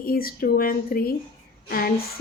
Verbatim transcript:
is two and three and